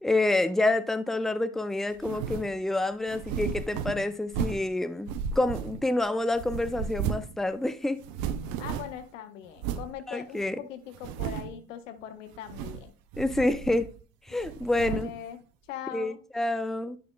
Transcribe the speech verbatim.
Eh, ya de tanto hablar de comida como que me dio hambre, así que ¿qué te parece si continuamos la conversación más tarde? Ah, bueno, está bien. Cómete okay. un poquitico por ahí, entonces por mí también. Sí. Bueno. Eh, chao. Sí, chao.